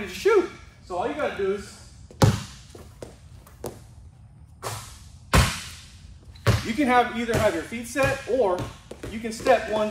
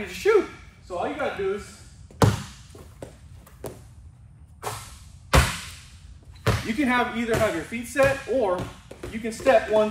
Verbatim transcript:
shoot. So all you gotta do is, you can have either have your feet set or you can step one,